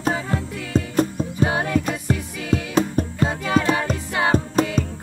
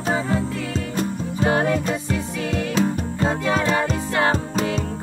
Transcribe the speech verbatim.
berhenti, toleh ke sisi, kau tiada di samping.